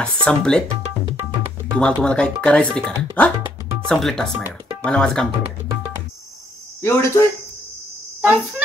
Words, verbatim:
संपलेत. तुम्हाला तुम्हाला काय करायचं ते करा. हा संपले टास्क माझ्याकडे. मला माझं काम करू द्या. एवढेच होय.